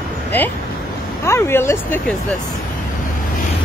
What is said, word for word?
Eh? How realistic is this?